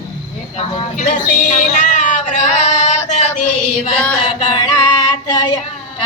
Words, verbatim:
દશીના વ્રત દિવસ ઘણા થયા